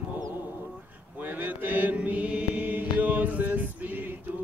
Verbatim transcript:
amor, muévete en mí, Dios Espíritu.